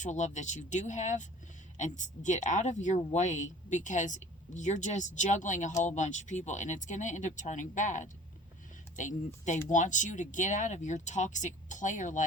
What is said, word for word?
love that you do have and get out of your way, because you're just juggling a whole bunch of people and it's going to end up turning bad. They, they want you to get out of your toxic player life.